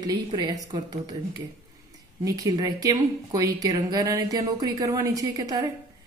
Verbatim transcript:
એટલે એ પ્રયાસ કરતો હતો. એમ કે નિખિલ રાય, કેમ કોઈ કે રંગારાને ત્યાં નોકરી કરવાની છે કે તારે?